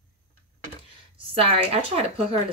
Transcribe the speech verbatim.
Sorry, I tried to put her to